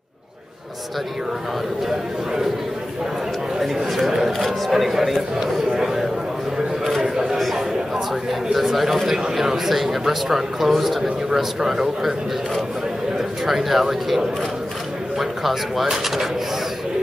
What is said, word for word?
A study or an audit? Any concern about spending money? That's what I mean. That's, I don't think, you know, saying a restaurant closed and a new restaurant opened and trying to allocate what caused what.